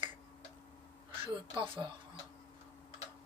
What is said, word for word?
Je veux pas faire.